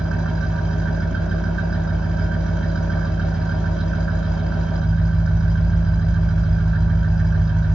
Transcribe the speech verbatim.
(no speech)